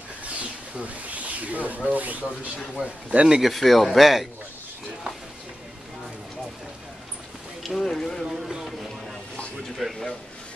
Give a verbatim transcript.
That nigga fell back. What'd you pay for that one?